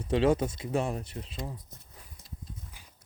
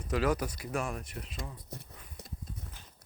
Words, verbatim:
Вертольота скидали чи що.